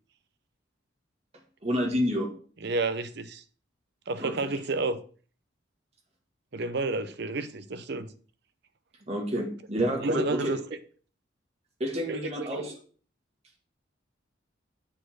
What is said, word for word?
Ronaldinho. Ja, richtig. Aber Kaká gibt's ja auch. Mit dem Ball da gespielt, richtig, das stimmt. Okay. Ja, gut. Okay. Ich denke, jemand aus.